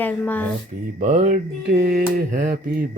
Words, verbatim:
Happy birthday, happy birthday.